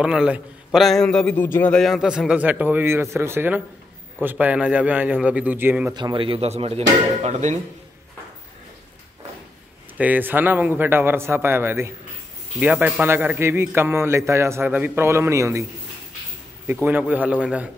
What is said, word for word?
ਨਾਲ ਲੈ ਪਰ ਐਂ ਹੁੰਦਾ ਵੀ ਦੂਜੀਆਂ ਦਾ ਜਾਂ ਤਾਂ ਸੰਗਲ ਸੈੱਟ ਹੋਵੇ ਵੀ ਰਸੇ ਰੁੱਸੇ 'ਚ ਨਾ ਕੁਛ ਪੈ ਨਾ ਜਾਵੇ ਐਂ ਜਿਹਾ ਹੁੰਦਾ ਵੀ ਦੂਜੀ ਐਵੇਂ ਮੱਥਾ ਮਾਰੇ ਜਾਓ ਦਸ ਮਿੰਟ ਜਿੰਨੇ ਕੱਢਦੇ ਨਹੀਂ ਅਤੇ ਸਾਨਾ ਵਾਂਗੂ ਫਿਰ ਡਬਲ ਰੱਸਾ ਪਾਇਆ ਵਾ ਇਹਦੇ ਵੀ ਆਹ ਪਾਈਪਾਂ ਦਾ ਕਰਕੇ ਵੀ ਕੰਮ ਲਿੱਤਾ ਜਾ ਸਕਦਾ ਵੀ ਪ੍ਰੋਬਲਮ ਨਹੀਂ ਆਉਂਦੀ ਵੀ ਕੋਈ ਨਾ ਕੋਈ ਹੱਲ ਹੋ ਜਾਂਦਾ।